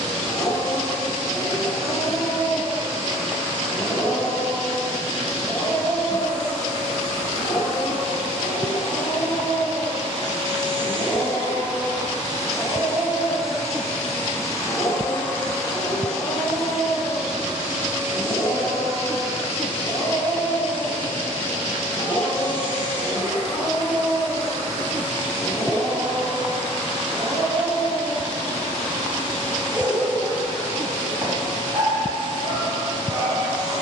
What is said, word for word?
(no speech)